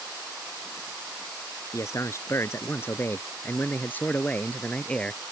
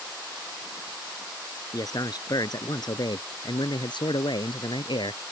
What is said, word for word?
The astonished birds at once obeyed, and when they had soared away into the night air,